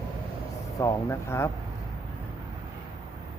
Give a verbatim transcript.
สองนะครับ